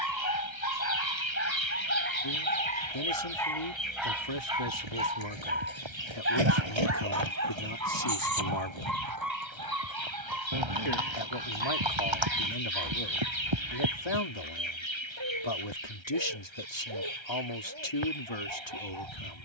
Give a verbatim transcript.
Venison for meat, and fresh vegetables from our garden, at which our king could not cease to marvel. Here, at what we might call the end of our road, we had found the land, but with conditions that seemed almost too adverse to overcome.